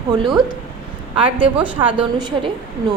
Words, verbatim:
হলুদ আর দেব স্বাদ অনুসারে নুন।